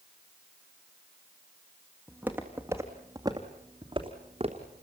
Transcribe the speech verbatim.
(no speech)